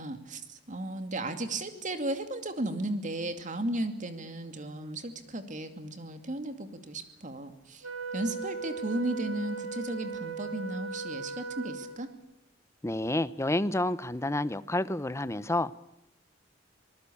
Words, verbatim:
어 근데 아직 실제로 해본 적은 없는데 다음 여행 때는 좀 솔직하게 감정을 표현해 보고도 싶어. 연습할 때 도움이 되는 구체적인 방법이나 혹시 예시 같은 게 있을까? 네, 여행 전 간단한 역할극을 하면서